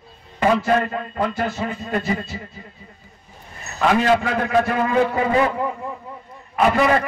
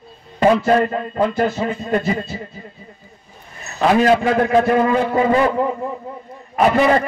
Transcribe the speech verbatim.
পঞ্চায়েত পঞ্চায়েত সমিতিতে জিতছে। আমি আপনাদের কাছে অনুরোধ করব, আপনারা